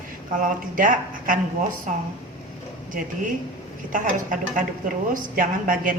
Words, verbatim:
Kalau tidak akan gosong. Jadi kita harus aduk-aduk terus, jangan bagian